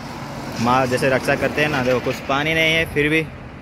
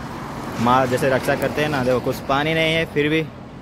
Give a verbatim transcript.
माँ जैसे रक्षा करते हैं ना, देखो कुछ पानी नहीं है फिर भी